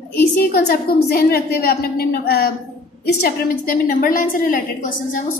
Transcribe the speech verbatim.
इसी कॉन्सेप्ट को जहन में रखते हुए आपने अपने इस चैप्टर में जितने भी नंबर लाइन से रिलेटेड क्वेश्चंस हैं वो